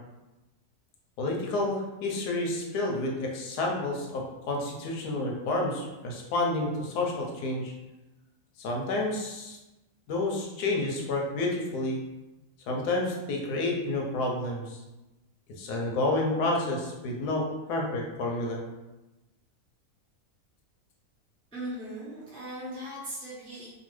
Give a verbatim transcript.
Political history is filled with examples of constitutional reforms responding to social change. Sometimes those changes work beautifully, sometimes they create new problems. It's an ongoing process with no perfect formula. Mm-hmm. And that's the beauty.